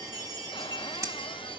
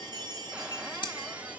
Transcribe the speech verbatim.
(no speech)